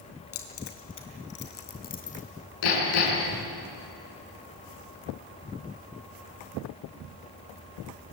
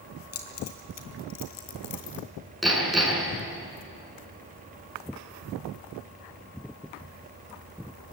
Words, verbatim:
(no speech)